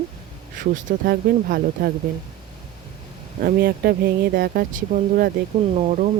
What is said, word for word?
সুস্থ থাকবেন, ভালো থাকবেন। আমি একটা ভেঙে দেখাচ্ছি বন্ধুরা, দেখুন নরম